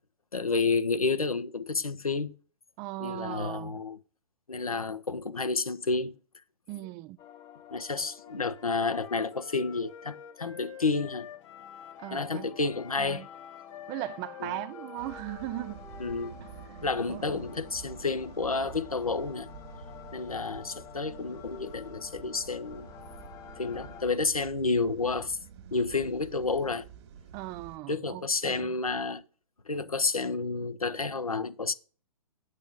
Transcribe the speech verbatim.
Tại vì người yêu tớ cũng cũng thích xem phim, nên là Ờ. nên là cũng cũng hay đi xem phim. Ừm. Mà sao đợt, à, đợt này là có phim gì Thám Thám Tử Kiên hả? Nghe nói Ờ, Thám Tử Kiên cũng hay. với Lật Mặt tám, đúng hông? Ừm, là cũng tớ cũng thích xem phim của Victor Vũ nè, nên là sắp tới cũng cũng dự định là sẽ đi xem phim đó. Tại vì tớ xem nhiều qua nhiều phim của Victor Vũ rồi. Ờ, Trước là có ô kê. xem, a, trước là có xem Tôi Thấy Hoa Vàng Này của